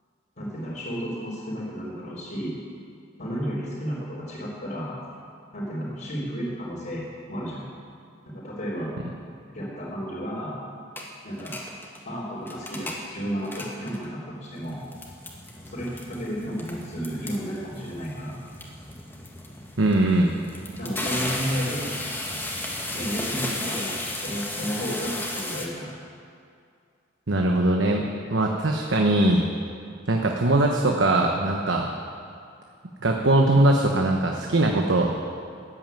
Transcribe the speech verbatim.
なんて言うんだろう、衝突も少なくなるだろうし、まあ、何より好きなことが違ったら、なんて言うんだろう、趣味増える可能性もあるじゃん。なんか例えば、うん。付き合った彼女が、なんか、アートとか好きで、自分は全く興味なかったとしても、それをきっかけで興味を持つようになるかもしれないから、うんうん。なんかそういう考えで、えー、趣味のことが、えー、その方がいいから。なるほどね。まあ確かに、なんか友達とか、なんか学校の友達とかなんか好きなこと